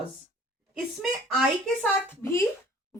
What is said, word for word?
इसमें आई के साथ भी